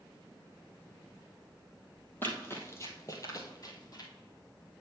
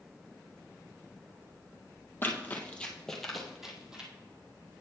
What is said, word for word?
(no speech)